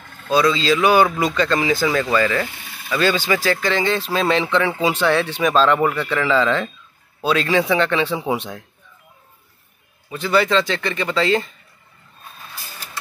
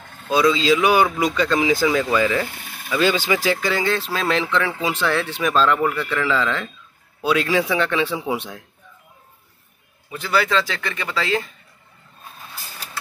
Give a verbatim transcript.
और येलो और ब्लू का कम्बिनेशन में एक वायर है। अभी अब इसमें चेक करेंगे इसमें मेन करंट कौन सा है जिसमें बारह वोल्ट का करंट आ रहा है और इग्निशन का कनेक्शन कौन सा है। उचित भाई थोड़ा चेक करके बताइए।